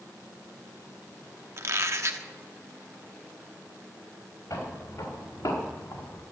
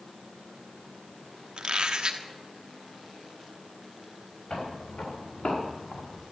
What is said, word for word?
(no speech)